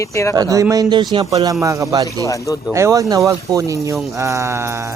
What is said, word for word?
Titira ko, uh, no? Reminders nga pala mga kabady. Ay wag na wag po ninyong uh,